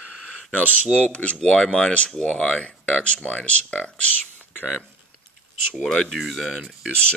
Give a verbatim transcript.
Now slope is y minus y, x minus x. Okay, so what I do then is